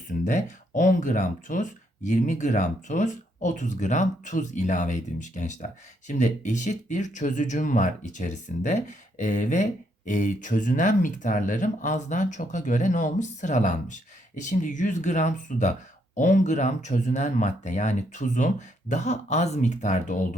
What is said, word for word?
üstünde on gram tuz, yirmi gram tuz, otuz gram tuz ilave edilmiş gençler. Şimdi eşit bir çözücüm var içerisinde e, ve e, çözünen miktarlarım azdan çoka göre ne olmuş? Sıralanmış. E şimdi yüz gram suda on gram çözünen madde yani tuzum daha az miktarda olduğu